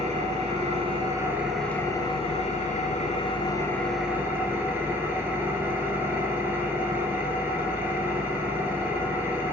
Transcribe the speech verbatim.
(no speech)